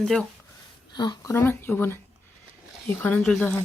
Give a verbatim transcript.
근데요. 자, 그러면 요번엔 이 관음줄다